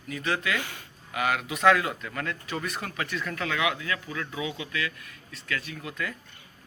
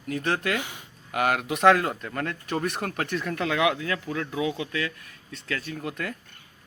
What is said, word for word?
निदते और दोसार हिलोते माने चौबीस खन पच्चीस घंटा लगाओ दिया पूरे ड्रॉ कोते स्केचिंग कोते